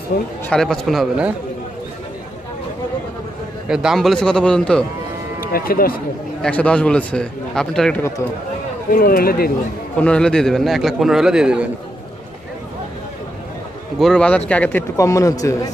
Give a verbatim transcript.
সাড়ে পাঁচপন্ন হবে না? এর দাম বলেছে কত পর্যন্ত? একশো দশ একশো দশ বলেছে। আপনার টার্গেটটা কত? পনেরো হলে দিয়ে দেবেন। পনেরো হলে দিয়ে দেবেন না? এক লাখ পনেরো হলে দিয়ে দেবেন। গরুর বাজার কি আগে থেকে একটু কম মনে হচ্ছে?